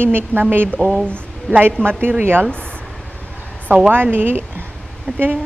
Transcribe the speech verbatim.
Clinic na made of light materials, sawali, at